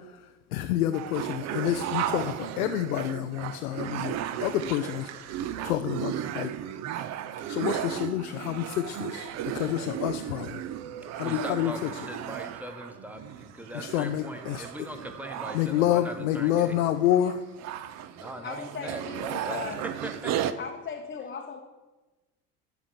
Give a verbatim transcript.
and the other person, and this, you talking for everybody on one side, and the other person is talking about it. Like, so what's the solution? How we fix this? Because it's an us problem. How do we, how do we fix it? That's start make, if we don't complain about make love, make love, not war. Nah, not even that. I would say too, also